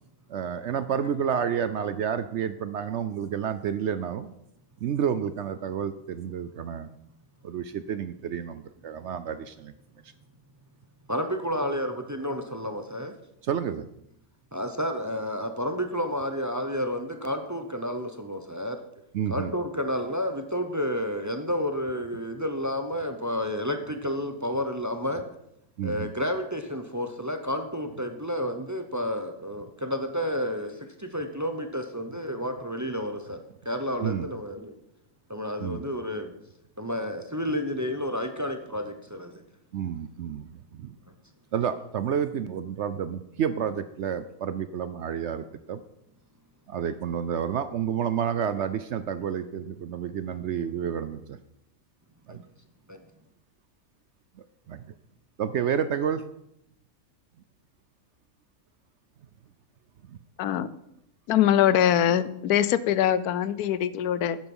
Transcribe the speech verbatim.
ஏன்னா பர்மிகுலா ஆழியார் நாளைக்கு யார் கிரியேட் பண்ணாங்கன்னு உங்களுக்கு எல்லாம் தெரியலனாலும் இன்று உங்களுக்கு அந்த தகவல் தெரிந்ததுக்கான ஒரு விஷயத்தை நீங்கள் தெரியணுங்கிறதுக்காக தான் அந்த அடிஷ்னல் இன்ஃபர்மேஷன். பரம்பிக்குள ஆழியாரை பற்றி இன்னொன்று சொல்லலாமா சார்? சொல்லுங்கள் சார். சார் பரம்பிக்குளம் ஆரிய ஆழியார் வந்து காட்டூர் கெனால்னு சொல்லுவோம் சார். காட்டூர் கெனால்னா வித்தவுட் எந்த ஒரு இது இல்லாமல், இப்போ எலக்ட்ரிக்கல் பவர் இல்லாமல் கிராவிடேஷன் ஃபோர்ஸில் கான்டூர் டைப்பில் வந்து இப்போ கிட்டத்தட்ட சிக்ஸ்டி ஃபைவ் கிலோமீட்டர்ஸ் வந்து வாட்டர் வெளியில் வரும் சார். கேரளாவிலேருந்து நம்ம நம்ம அது வந்து ஒரு நம்ம சிவில் இன்ஜினியரிங்ல ஒரு ஐகானிக் ப்ராஜெக்ட் சார். அது அதான் தமிழகத்தின் ஒன்றாவது முக்கிய ப்ராஜெக்டில் பரம்பிக்குளம் ஆழியாறு திட்டம். அதை கொண்டு வந்தவர் தான். உங்கள் மூலமாக அந்த அடிஷ்னல் தகவலை தெரிந்து கொண்டமைக்கு நன்றி விவேகானந்தன் சார். தேங்க்யூ. ஓகே, வேறு தகவல்? நம்மளோட தேசப்பிதா காந்தியடிகளோட